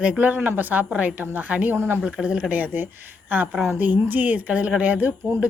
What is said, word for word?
ரெகுலராக நம்ம சாப்பிட்ற ஐட்டம் தான். ஹனி ஒன்றும் நம்மளுக்கு கெடுதல் கிடையாது. அப்புறம் வந்து இஞ்சி கெடுதல் கிடையாது, பூண்டு